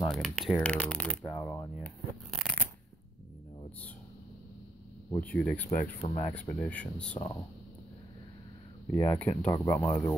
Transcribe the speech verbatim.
not going to tear or rip out on you. You know, it's what you'd expect from Maxpedition. So, yeah, I couldn't talk about my other